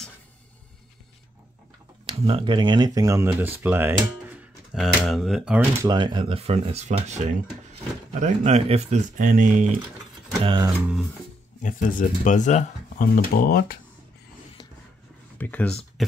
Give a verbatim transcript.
I'm not getting anything on the display. Uh, the orange light at the front is flashing. I don't know if there's any, um, if there's a buzzer on the board, because if